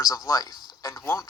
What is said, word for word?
of life, and won't